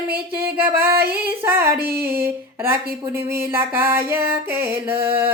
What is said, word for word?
मीची गबाई साडी राखी पुनवीला काय केलं.